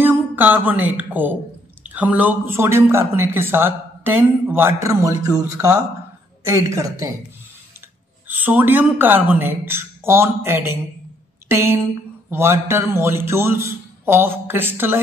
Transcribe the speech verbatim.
Sodium carbonate को हम लोग सोडियम कार्बोनेट के साथ टेन वाटर मॉलिक्यूल्स का ऐड करते हैं। Sodium carbonate on adding ten water molecules of crystallized